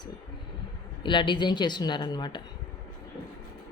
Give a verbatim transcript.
ఇలా డిజైన్ చేస్తున్నారనమాట.